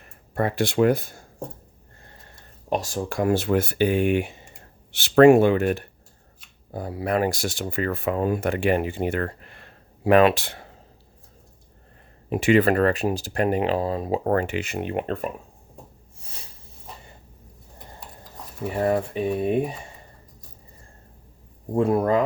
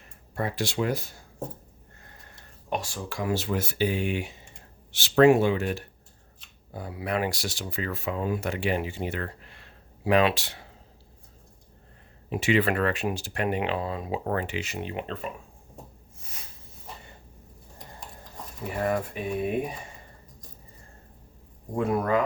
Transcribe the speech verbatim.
practice with. Also comes with a spring-loaded um, mounting system for your phone that, again, you can either mount in two different directions depending on what orientation you want your phone. We have a wooden rod